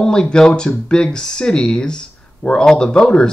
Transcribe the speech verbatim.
only go to big cities where all the voters